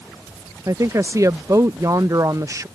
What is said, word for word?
I think I see a boat yonder on the shore.